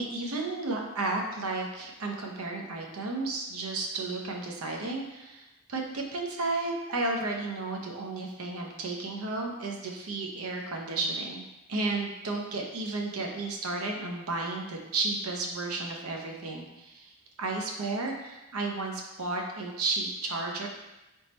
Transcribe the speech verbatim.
even l- act like I'm comparing items just to look I'm deciding. But deep inside, I already know the only thing I'm taking home is the free air conditioning. And don't get even get me started on buying the cheapest version of everything. I swear, I once bought a cheap charger